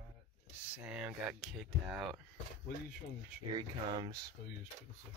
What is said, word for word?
Sam got kicked out. What are you showing the Here he comes. Oh, you just put